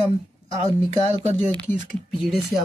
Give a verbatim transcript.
हम निकाल कर जो है कि इसके पिंजड़े से